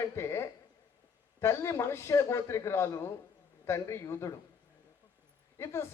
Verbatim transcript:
అంటే తల్లి మనుష్య గోత్రికురాలు, తండ్రి యూదుడు. ఇది